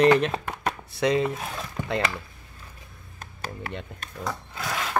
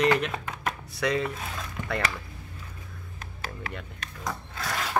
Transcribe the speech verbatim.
chứ, xe chứ, tem này, tem người Nhật này.